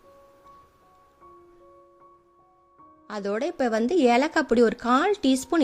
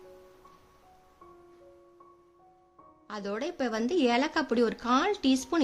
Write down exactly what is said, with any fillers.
அதோட இப்போ வந்து ஏலக்காய் பொடி ஒரு கால் டீஸ்பூன்